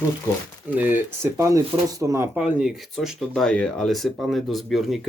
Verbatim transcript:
Krótko, sypany prosto na palnik coś to daje, ale sypany do zbiornika